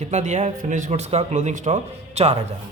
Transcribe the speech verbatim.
कितना दिया है फिनिश गुड्स का क्लोथिंग स्टॉक? चार हज़ार।